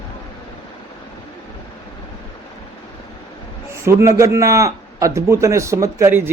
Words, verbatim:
સુરનગરના અદ્ભુત અને ચમત્કારી